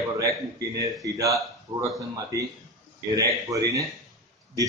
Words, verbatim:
rack મૂકીને સીધા પ્રોડક્શનમાંથી એ rack ભરીને